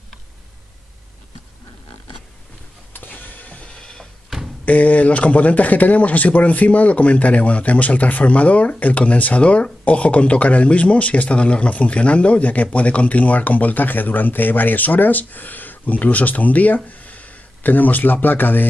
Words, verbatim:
Eh, los componentes que tenemos así por encima lo comentaré. Bueno, tenemos el transformador, el condensador, ojo con tocar el mismo si ha estado el horno funcionando, ya que puede continuar con voltaje durante varias horas o incluso hasta un día. Tenemos la placa de